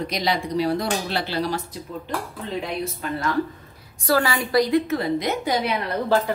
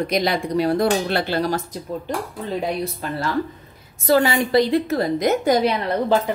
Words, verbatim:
எல்லாத்துக்குமே வந்து ஒரு உருளைக்கிழங்கு மசிச்சு போட்டு உள்ளிட யூஸ் பண்ணலாம். ஸோ நான் இப்போ இதுக்கு வந்து தேவையான அளவு பட்டர்